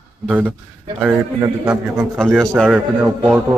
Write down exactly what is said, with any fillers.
ধৰি লওক আৰু এইপিনে দোকান কেইখন খালী আছে আৰু এইপিনে ওপৰতো